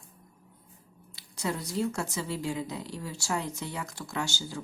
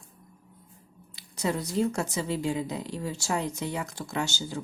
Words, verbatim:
Це розвілка, це вибір іде. І вивчається, як то краще зробити.